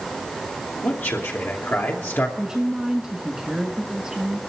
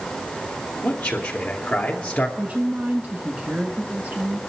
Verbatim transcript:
"What church rate?" I cried, startled. "Would you mind taking care of the restaurant?"